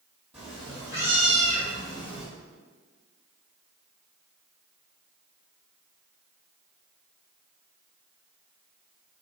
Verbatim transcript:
(no speech)